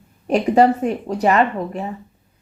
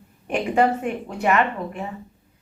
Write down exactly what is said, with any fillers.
एकदम से उजाड़ हो गया।